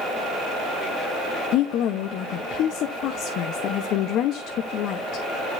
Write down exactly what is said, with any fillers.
He glowed like a piece of phosphorus that has been drenched with light,